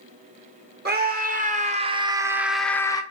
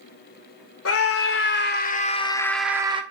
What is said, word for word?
(no speech)